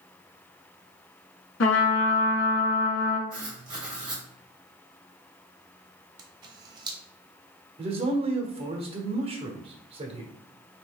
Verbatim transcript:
"It is only a forest of mushrooms," said he.